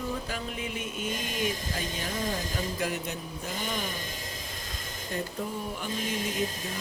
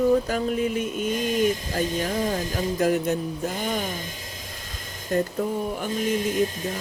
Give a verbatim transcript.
Ang liliit. Ayan, ang gaganda. Ito, ang liliit guys.